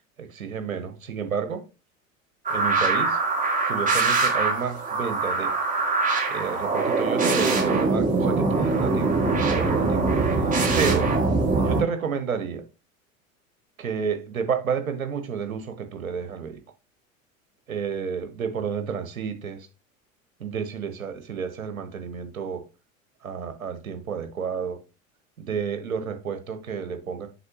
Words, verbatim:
exige menos. Sin embargo, en mi país, curiosamente, hay más ventas de eh, repuestos Toyota que más cosas que tú estás. Pero yo te recomendaría que de, va, va a depender mucho del uso que tú le des al vehículo, eh, de por dónde transites, de si le, si le haces el mantenimiento a- al tiempo adecuado, de los repuestos que le pongas